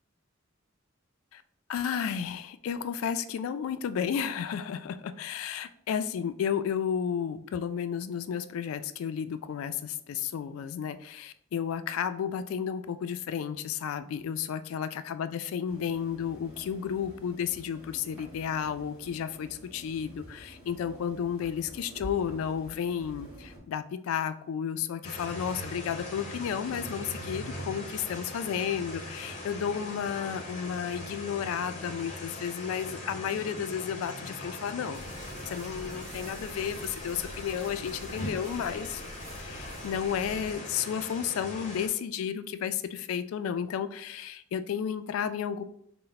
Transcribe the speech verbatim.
Ai, eu confesso que não muito bem. É assim, eu eu pelo menos nos meus projetos que eu lido com essas pessoas, né, eu acabo batendo um pouco de frente, sabe. Eu sou aquela que acaba defendendo o que o grupo decidiu por ser ideal, o que já foi discutido. Então quando um deles questiona ou vem dar pitaco, eu sou a que fala: "Nossa, obrigada pela opinião, mas vamos seguir com o que estamos fazendo". Eu dou uma uma ignorada muitas vezes, mas a maioria das vezes eu bato de frente e falo: "Não, você não não tem nada a ver, você deu a sua opinião, a gente entendeu, mas não é sua função decidir o que vai ser feito ou não". Então, eu tenho entrado em algo